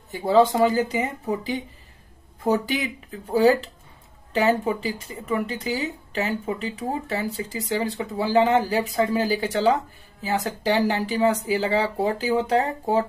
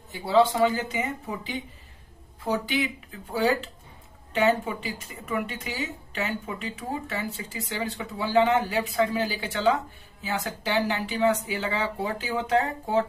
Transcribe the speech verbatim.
एक बार और समझ लेते हैं। Forty forty eight ten forty three twenty three ten forty two tan sixty seven इसको वन लाना है। लेफ्ट साइड में लेके चला, यहाँ से टेन नाइनटी में ये लगाया कोट ही होता है। कोट